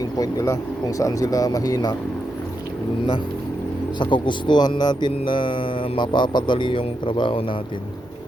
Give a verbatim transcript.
point nila kung saan sila mahina na sa kagustuhan natin na mapapadali yung trabaho natin.